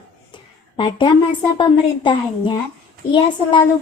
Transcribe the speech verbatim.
Pada masa pemerintahannya, ia selalu